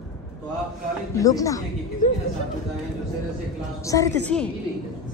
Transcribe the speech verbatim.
लोग ना सारे